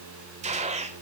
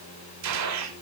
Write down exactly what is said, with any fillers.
(no speech)